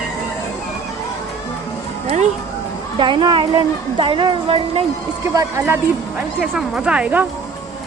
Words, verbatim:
Dino island, dino world नहीं, इसके बाद अलादीन, कैसा मज़ा आएगा।